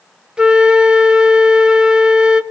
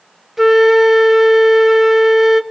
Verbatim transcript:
(no speech)